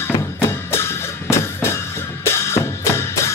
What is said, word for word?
(no speech)